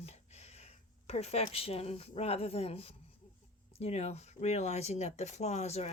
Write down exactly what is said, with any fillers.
perfection rather than, you know, realizing that the flaws are